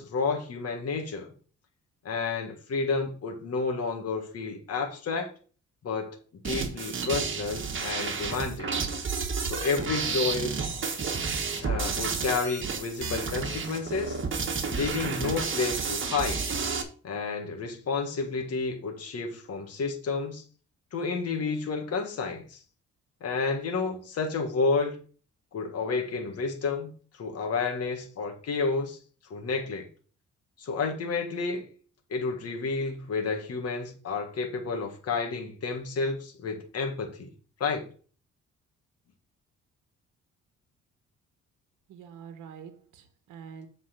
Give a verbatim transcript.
raw human nature, and freedom would no longer feel abstract but deeply personal and demanding. So every choice uh, would carry visible consequences, leaving no place to hide, and responsibility would shift from systems to individual conscience. And you know, such a world could awaken wisdom through awareness or chaos through neglect. So ultimately, it would reveal whether humans are capable of guiding themselves with empathy, right? Yeah, right. And